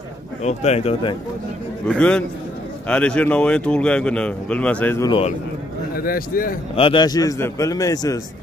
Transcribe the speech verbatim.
To'xtang, to'xtang. Bugun Alisher Navoiy tug'ilgan kuni. Bilmasangiz bilib oling. Adashdi-ya. Adashingizni bilmaysiz.